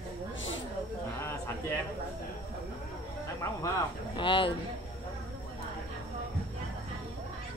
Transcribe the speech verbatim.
À, sạch cho em. Tán bóng phải không? Ừ.